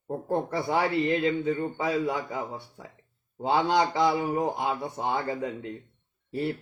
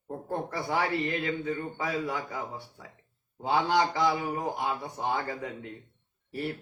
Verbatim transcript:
ఒక్కొక్కసారి ఏడెనిమిది రూపాయల దాకా వస్తాయి. వానాకాలంలో ఆట సాగదండి. ఈ